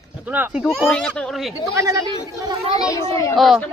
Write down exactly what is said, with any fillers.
Ito na. Sigo ko. Dito ka na lang. Oh.